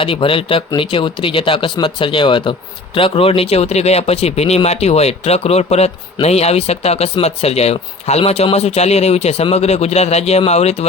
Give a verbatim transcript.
લાદી ભરેલ ટ્રક નીચે ઉતરી જતા અકસ્માત સર્જાયો હતો। ટ્રક રોડ નીચે ઉતરી ગયા પછી ભીની માટી હોય ટ્રક રોડ પર નહીં આવી શકતા અકસ્માત સર્જાયો। હાલમાં ચોમાસું ચાલી રહ્યું છે। સમગ્ર ગુજરાત રાજ્યમાં આવૃત